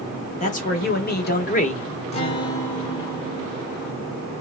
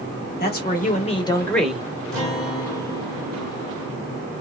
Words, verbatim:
That's where you and me don't agree.